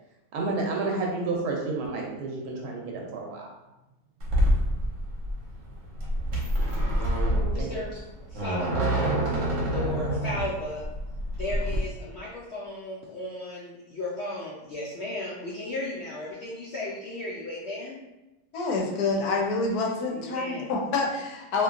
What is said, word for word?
I'm gonna I'm gonna have you go first with my mic because you've been trying to get up for a while. Mister Falva, Falva, there is a microphone on your phone. Yes, ma'am. We can hear you now. Everything you say, we can hear you. Amen. That is good. I really wasn't trying. I